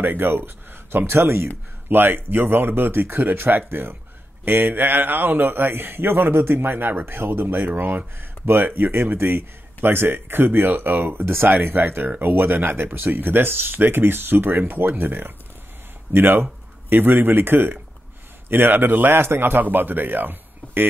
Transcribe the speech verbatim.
that goes. So I'm telling you, like, your vulnerability could attract them. And I don't know, like, your vulnerability might not repel them later on, but your empathy, like I said, could be a, a deciding factor of whether or not they pursue you, because that's that could be super important to them. You know, it really, really could. You know, the last thing I'll talk about today, y'all, is